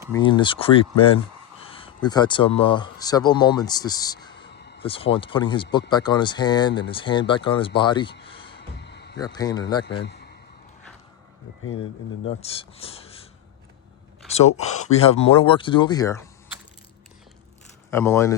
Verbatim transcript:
Me and this creep, man. We've had some uh, several moments. This this haunt putting his book back on his hand and his hand back on his body. You're a pain in the neck, man. You're a pain in, in the nuts. So we have more work to do over here. Emmeline